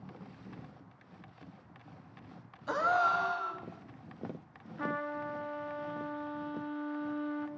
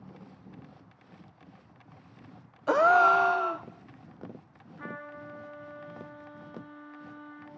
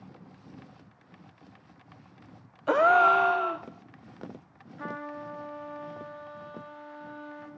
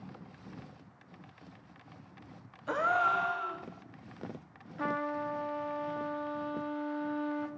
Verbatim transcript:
(no speech)